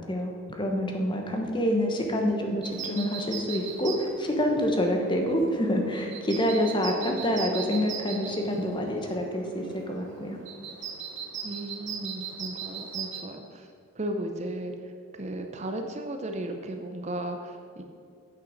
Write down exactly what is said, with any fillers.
같아요. 그러면 정말 함께 있는 시간에 좀 더 집중을 하실 수 있고 시간도 절약되고 기다려서 아깝다라고 생각하는 시간도 많이 절약될 수 있을 것 같고요. 음 진짜요? 어 좋아요. 그리고 이제 그 다른 친구들이 이렇게 뭔가